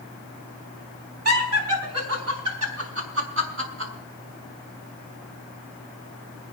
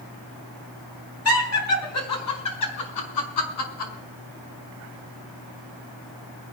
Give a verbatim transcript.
(no speech)